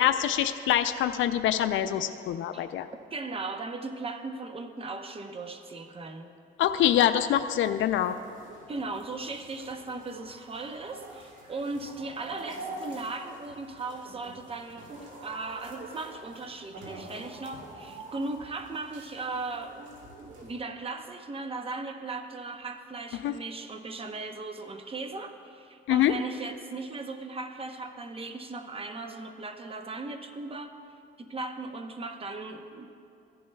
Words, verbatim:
erste Schicht Fleisch kommt dann die Bechamelsoße drüber bei dir. Genau, damit die Platten von unten auch schön durchziehen können. Okay, ja, das macht Sinn, genau. Genau, und so schichte ich das dann, bis es voll ist. Und die allerletzte Lage obendrauf sollte dann, äh, also das mache ich unterschiedlich. Wenn ich noch genug habe, mache ich äh, wieder klassisch, ne, Lasagneplatte, Hackfleischgemisch und Bechamelsoße und Käse. Und mhm. wenn ich jetzt nicht mehr so viel Hackfleisch habe, dann lege ich noch einmal so eine Platte Lasagne drüber, die Platten, und mache dann